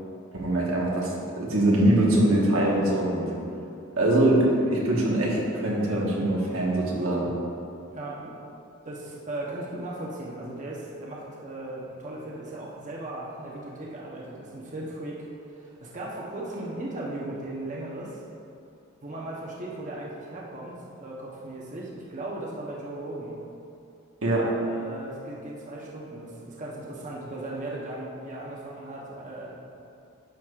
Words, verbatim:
Und man merkt einfach, dass diese Liebe zum Detail und so und also, ich bin schon echt Quentin Tarantino-Fan sozusagen. Ja, das, äh, kann ich gut nachvollziehen. Also, der ist der macht, äh, tolle Filme, ist ja auch selber in der Videothek gearbeitet, ist 'n Filmfreak. Es gab vor Kurzem 'n Interview mit dem, 'n längeres, wo man mal versteht, wo der eigentlich herkommt, äh, kopfmäßig. Ich glaube, das war bei Joe Rogan. Ja. Äh, das geht geht zwei Stunden. Das ist ganz interessant über seinen Werdegang, wie er angefangen hat, äh